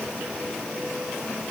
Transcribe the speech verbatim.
(no speech)